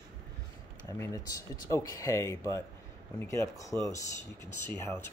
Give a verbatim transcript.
I mean, it's it's okay, but when you get up close, you can see how it's